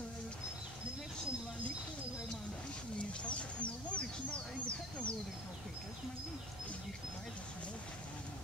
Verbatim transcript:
de rechtsomlaan die voeren helemaal aan de Oeselingen vast. En dan hoor ik ze wel, in de verte hoor ik nog pikkers, maar niet dichtbij, dat ze hoog gaan.